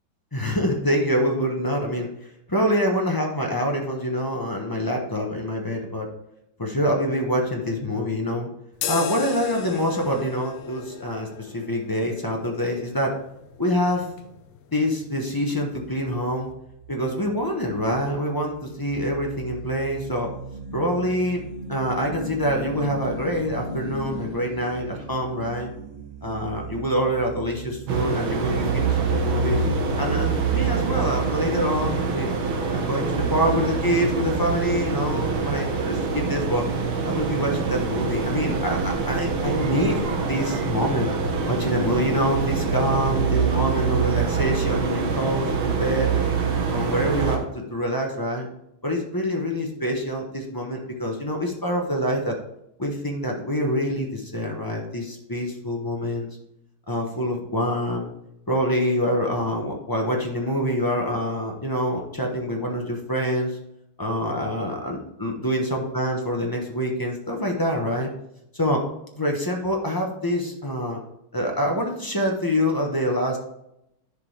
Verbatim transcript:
Thank you. I would put it not. I mean, probably I want to have my audiphones, you know, on my laptop in my bed, but for sure I'll be watching this movie, you know. Uh, what I like the most about, you know, those uh, specific days, outdoor days, is that we have this decision to clean home because we want it, right? We want to see everything in place. So probably uh, I can see that you will have a great afternoon, a great night at home, right? Uh, you will order a delicious food and you will be finished the movie. And uh, me as well. Uh, later on, I'm going to the park with the kids, with the family, you know, right? Just eat this one. I will be watching that movie. I mean, I, I, I I need this moment watching a movie, you know, this calm, this moment of relaxation on your couch, on your bed, or wherever you have to, to relax, right? But it's really, really special, this moment, because, you know, it's part of the life that we think that we really deserve, right? These peaceful moments, uh, full of warmth. Probably you are, uh, wh- while watching the movie, you are, uh, you know, chatting with one of your friends, uh, uh, doing some plans for the next weekend, stuff like that, right? So, for example, I have this. Uh, uh, I wanted to share to you uh, the last